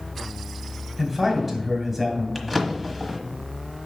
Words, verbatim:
confided to her his admirable.